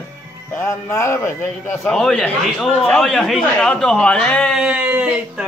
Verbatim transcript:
Nada, pues, olha, olha, olha, Reginaldo Roleta.